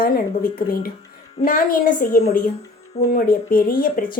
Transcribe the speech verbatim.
நான் அனுபவிக்க வேண்டும். நான் என்ன செய்ய முடியும்? உன்னுடைய பெரிய பிரச்சனை